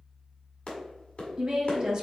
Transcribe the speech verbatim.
Email does